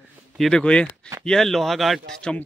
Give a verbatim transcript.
ये देखो ये ये है लोहाघाट चंप